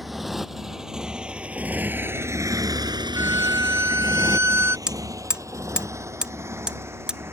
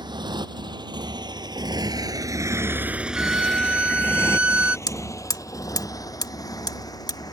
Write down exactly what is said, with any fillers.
(no speech)